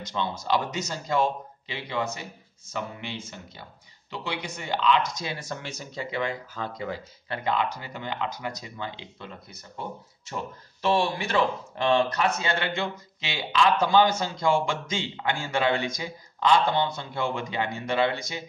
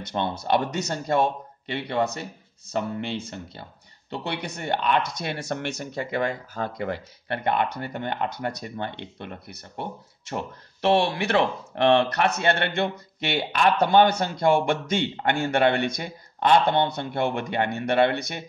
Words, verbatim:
માં આવશે। આ બધી સંખ્યાઓ કેવી કહેવાશે? સમમેય સંખ્યા। તો કોઈ કહેશે આઠ છે એને સમમેય સંખ્યા કહેવાય? હા કહેવાય, કારણ કે આઠ ને તમે આઠ ના છેદમાં એક તો લખી શકો છો। તો મિત્રો ખાસ યાદ રાખજો કે આ તમામ સંખ્યાઓ બધી આની અંદર આવેલી છે, આ તમામ સંખ્યાઓ બધી આની અંદર આવેલી છે।